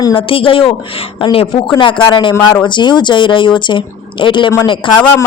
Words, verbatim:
નથી ગયો અને ભૂખના કારણે મારો જીવ જઈ રહ્યો છે, એટલે મને ખાવા